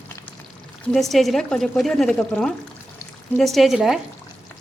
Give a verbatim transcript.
இந்த ஸ்டேஜில் கொஞ்சம் கொதி வந்ததுக்கப்புறம் இந்த ஸ்டேஜில்